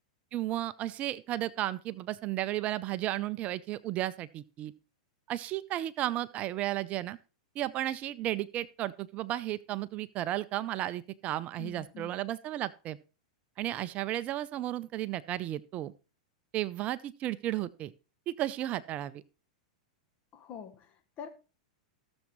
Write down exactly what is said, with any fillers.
किंवा असे एखादं काम, की बाबा संध्याकाळी मला भाजी आणून ठेवायची आहे उद्यासाठीची. अशी काही कामं काही वेळेला जी आहे ना, ती आपण अशी डेडिकेट करतो, की बाबा हे कामं तुम्ही कराल का? मला आज इथे काम आहे, हं, जास्त वेळ हं. मला बसावं लागतंय. आणि अशा वेळेस जेव्हा समोरून कधी नकार येतो, तेव्हा जी चिड होते, ती कशी हाताळावी? हो. तर